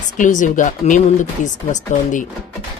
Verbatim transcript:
ఎక్స్క్లూజివ్గా మీ ముందుకు తీసుకువస్తోంది.